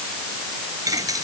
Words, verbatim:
(no speech)